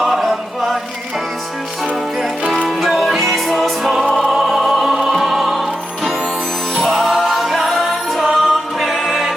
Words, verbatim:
바람과 이슬 속에 너희 서서